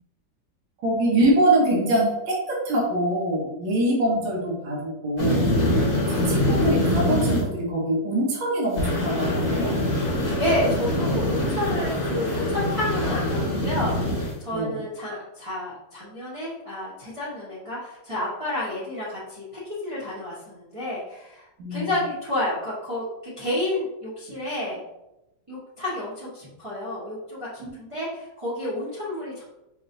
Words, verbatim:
거기 일본은 굉장히 깨끗하고 예의범절도 바르고 제 친구들이 가 본 친구들이 거기 온천이 너무 좋다고 하더라고요. 네. 저도 온천을 그 설탕은 아니었고요. 네. 저는 작 자 작년에 아 재작년엔가 저희 아빠랑 애들이랑 같이 패키지를 다녀왔었는데 굉장히 음. 좋아요. 그러니까 거 그 개인 욕실에 욕탕이 엄청 깊어요. 욕조가 깊은데 거기에 온천물이 저